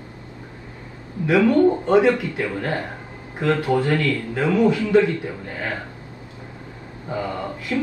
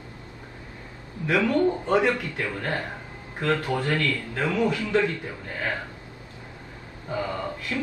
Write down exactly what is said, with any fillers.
너무 어렵기 때문에 그 도전이 너무 힘들기 때문에 어, 힘